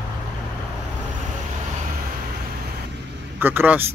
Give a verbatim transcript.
Как раз